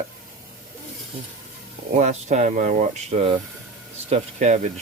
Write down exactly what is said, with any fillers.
last time I watched a stuffed cabbage